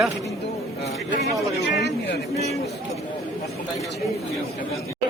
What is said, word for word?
কিন্তু